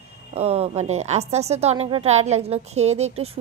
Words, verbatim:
ও মানে আস্তে আস্তে তো অনেকটা টায়ার্ড লাগছিলো, খেয়ে দিয়ে একটু